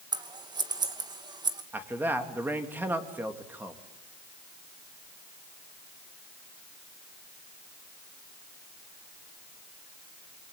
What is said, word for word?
After that, the rain cannot fail to come.